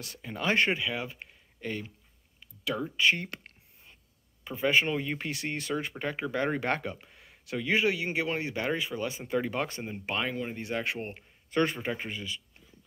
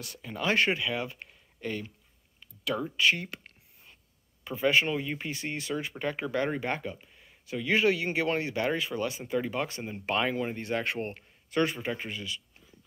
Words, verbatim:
and I should have a dirt cheap professional U P C surge protector battery backup. So usually you can get one of these batteries for less than thirty bucks, and then buying one of these actual surge protectors is